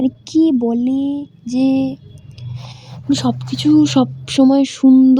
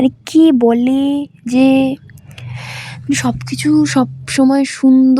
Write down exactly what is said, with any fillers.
মানে কি বলে যে সব কিছু সব সময় সুন্দর